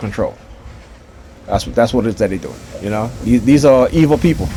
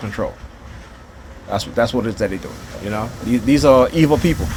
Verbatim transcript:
control. That's that's what it is that they do. You know, these, these are evil people.